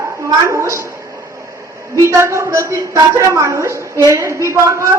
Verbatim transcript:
মানুষ বিতর্ক প্রতিষ্ঠা মানুষ এর বিকল্প